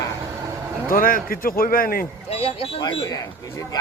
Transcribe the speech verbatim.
তোরে কিছু কইবাই নি?